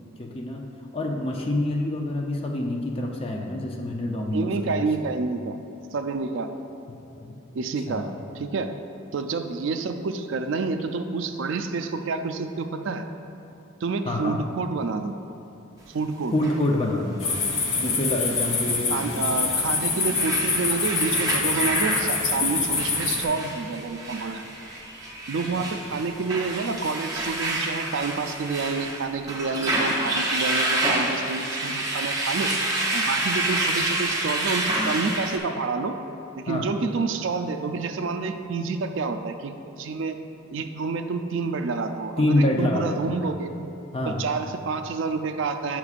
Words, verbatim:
क्योंकि ना और मशीनरी वगैरह भी सब इन्हीं की तरफ से आएगा ना, जैसे मैंने डोमिनोज इन्हीं का वगैरह इन्हीं का सुना। इन्हीं का सब इन्हीं का, इसी अच्छा। का। ठीक है। तो जब ये सब कुछ करना ही है तो तुम उस बड़े स्पेस को क्या कर सकते हो पता है? तुम एक हाँ फूड हाँ। कोर्ट बना दो। Food court. फूड कोर्ट बना दो, जैसे ल- जहाँ पे। खान, अ, खाने के लिए फूड कोर्ट बना दो, बीच में जगह बना दो, सा, सामने छोटे छोटे स्टॉल की जगह इतना बड़ा है। लोग वहाँ पे खाने के लिए है ना, कॉलेज स्टूडेंट्स जो है टाइम पास के लिए आएंगे, खाने के लिए आएंगे, मूवी देखने के लिए आएंगे, तो टाइम पास करेंगे, उसमें कुछ खाना खा लो। बाकी जो तुम छोटे छोटे स्टॉल है उनको कम ही पैसे का भाड़ा लो, लेकिन जो कि हाँ तुम स्टॉल दे दोगे, जैसे मान लो एक पीजी का क्या होता है कि एक पीजी में एक रूम में तुम तीन बेड लगा दो, तीन अगर एक बेड तुम लगा पूरा देते रूम हैं। लोगे तो हाँ चार से पांच हजार रुपए का आता है।